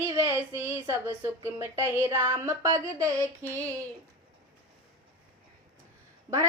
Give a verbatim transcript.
वैसी सब सुख मिटहि राम पग देखी।